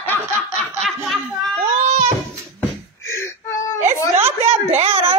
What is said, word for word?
It's not that bad. I